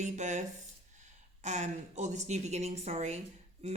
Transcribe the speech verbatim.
rebirth, um, or this new beginning, sorry,